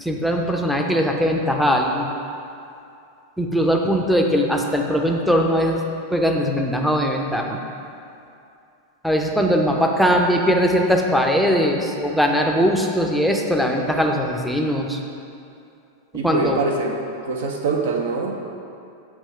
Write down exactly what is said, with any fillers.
siempre hay un personaje que le saque ventaja a algo, incluso al punto de que hasta el propio entorno es, juega en desventaja o de ventaja. A veces cuando el mapa cambia y pierde ciertas paredes, o gana arbustos y esto, la ventaja a los asesinos. Y cuando... puede parecer cosas tontas, ¿no?